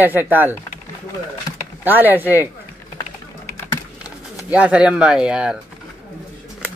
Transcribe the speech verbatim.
Arsik tal. Tal Arsik. Ya Salim bhai yaar.